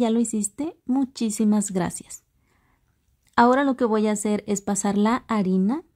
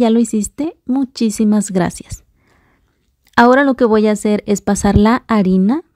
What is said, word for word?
ya lo hiciste, muchísimas gracias. Ahora lo que voy a hacer es pasar la harina